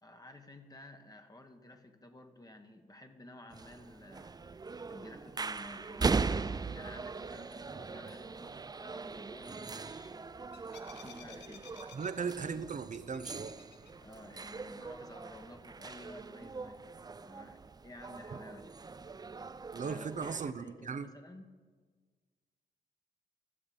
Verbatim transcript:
عارف انت آه، حوار الجرافيك ده برضو يعني بحب نوعا ما ال- الجرافيك المينيماليزم. يعني عندك مثلا في الالوان انا بحب الالوان الهاديه. بقول لك هاري هاري بوتر ما بيقدمش برضه. اه يعني بيحافظ على رونقه في اي وقت واي زمان. آه، ايه يا عم الحلاوه دي. اللي هو جربت الفكره حاجه اصلا زي كده يعني. مثلا؟